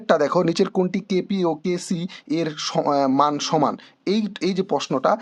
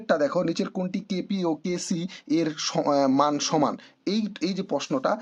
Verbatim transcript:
টা দেখো নিচের কোনটি কেপি ও কেসি এর মান সমান, এই এই যে প্রশ্নটা